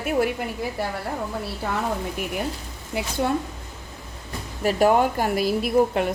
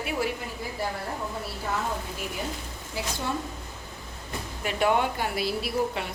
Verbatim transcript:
இது ஒரி பண்ணிக்கவே தேவையில்ல, ரொம்ப நீட்டான ஒரு மெட்டீரியல். நெக்ஸ்ட் ஒன் இந்த டார்க் அந்த இண்டிகோ கலர்